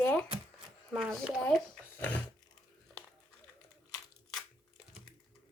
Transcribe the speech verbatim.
Mavi. Şey.